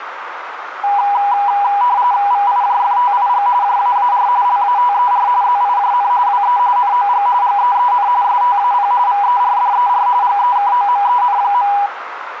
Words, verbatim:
(no speech)